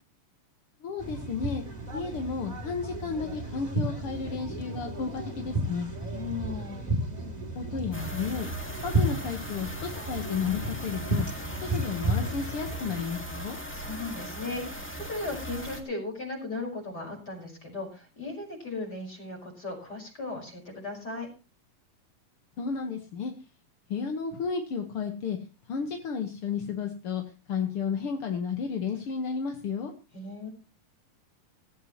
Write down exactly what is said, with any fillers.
そうですね。家でも短時間だけ環境を変える練習が効果的ですね。音や匂い、ハブのタイプを一つ変えて慣れさせると、外でも安心しやすくなりますよ。そうなんですね。外では緊張して動けなくなることがあったんですけど、家でできる練習やコツを詳しく教えてください。そうなんですね。部屋の雰囲気を変えて短時間一緒に過ごすと環境の変化に慣れる練習になりますよ。へえ。